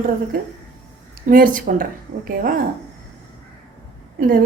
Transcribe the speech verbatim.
சொல்கிறதுக்கு முயற்சி பண்ணுறேன். ஓகேவா? இந்த